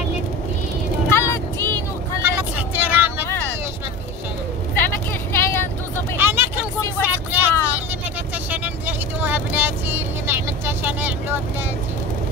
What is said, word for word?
بحال الدين وقال الاحترام ما فيش ما فيش انا زعما كاين حنايا ندوزو بين انا كنقول لساع بناتي اللي ما درتهاش انا نديروها بناتي اللي ما عملتهاش انا يعملوها بناتي.